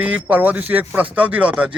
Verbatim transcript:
परवा दिवशी एक प्रस्ताव दिला होता